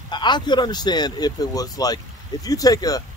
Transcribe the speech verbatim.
I could understand if it was like, if you take a